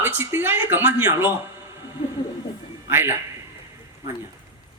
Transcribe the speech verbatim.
Citu aja ke mahnya loh. Ayolah. Mahnya.